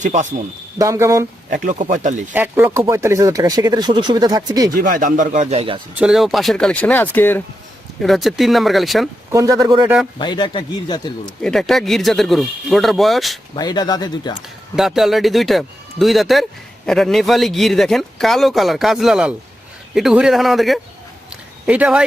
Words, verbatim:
পাঁচ মন। দাম কেমন? এক লক্ষ পঁয়তাল্লিশ এক লক্ষ পঁয়তাল্লিশ হাজার টাকা। সেক্ষেত্রে সুযোগ সুবিধা থাকছে কি? জি ভাই, দাম দর করার জায়গা আছে। চলে যাবো পাশের কালেকশনে। আজকের এটা হচ্ছে তিন নাম্বার কালেকশন। কোন জাতের গরু এটা? ভাই এটা একটা গির জাতের গরু। এটা একটা গির জাতের গরু। গরুটার বয়স? ভাই এটা দাঁতে দুইটা। দাঁতে অলরেডি দুইটা, দুই দাঁতের। এটা নেপালি গির, দেখেন কালো কালার, কাজলা লাল। একটু ঘুরিয়ে দেখান আমাদেরকে। এইটা ভাই